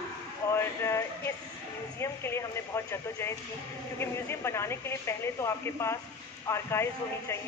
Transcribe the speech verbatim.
और इस म्यूज़ियम के लिए हमने बहुत जद्दोजहद की, क्योंकि म्यूज़ियम बनाने के लिए पहले तो आपके पास आर्काइव्स होनी चाहिए,